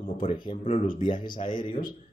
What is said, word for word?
como por ejemplo los viajes aéreos,